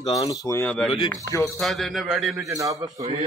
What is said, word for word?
ਗਾਂ ਨੂੰ ਸੋਏ ਆ ਬੈੜੀ ਲੋ ਜੀ ਚੌਥਾ ਦਿਨ ਬੈੜੀ ਨੂੰ ਜਨਾਬ ਸੋਏ